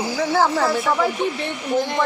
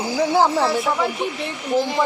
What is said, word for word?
সবাই কি